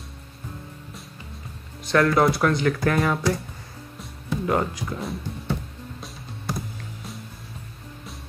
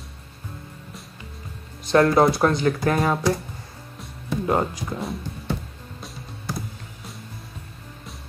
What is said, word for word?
cell डॉजकन्स लिखते हैं यहाँ पे, डॉजकन